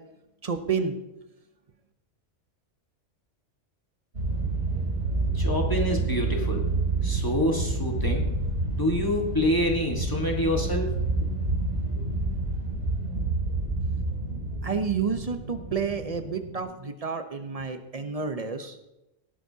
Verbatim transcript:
Chopin. Chopin is beautiful, so soothing. Do you play any instrument yourself? I used to play a bit of guitar in my younger days.